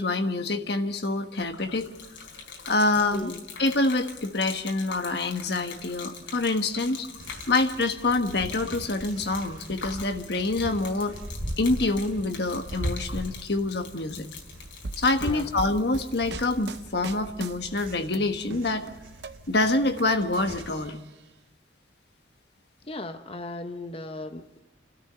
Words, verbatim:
why music can be so therapeutic. Uh, People with depression or anxiety, or, for instance, might respond better to certain songs because their brains are more in tune with the emotional cues of music. So I think it's almost like a form of emotional regulation that doesn't require words at all. Yeah, and um